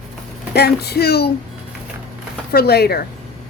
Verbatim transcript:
and two for later.